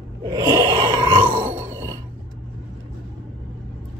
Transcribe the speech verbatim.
(no speech)